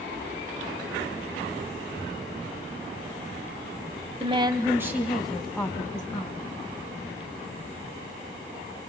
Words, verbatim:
The man whom she hated offered his arm.